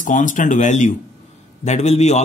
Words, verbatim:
constant value, that will be